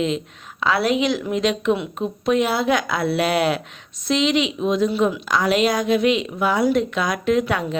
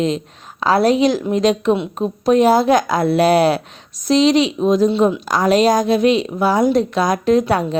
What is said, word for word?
அலையில் மிதக்கும் குப்பையாக அல்ல, சீறி ஒதுங்கும் அலையாகவே வாழ்ந்து காட்டு தங்கமே.